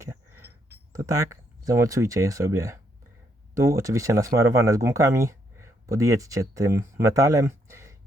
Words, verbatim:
To tak, zamocujcie je sobie tu, oczywiście nasmarowane z gumkami, podjedźcie tym metalem